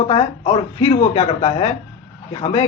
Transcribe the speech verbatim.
होता है और फिर वो क्या करता है कि हमें